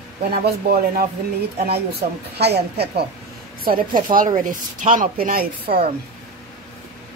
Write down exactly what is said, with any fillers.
when I was boiling off the meat, and I used some cayenne pepper. So the pepper already stand up in it firm.